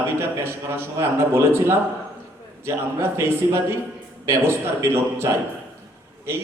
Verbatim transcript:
দাবিটা পেশ করার সময় আমরা বলেছিলাম যে আমরা ফেসিবাদী ব্যবস্থার বিলোপ চাই। এই